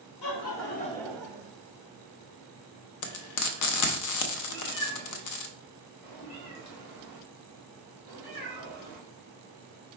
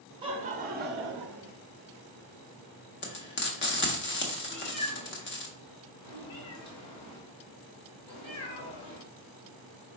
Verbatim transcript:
(no speech)